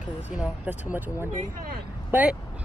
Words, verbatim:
because, you know, that's too much in one day. But